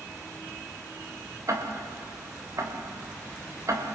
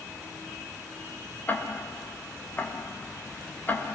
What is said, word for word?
(no speech)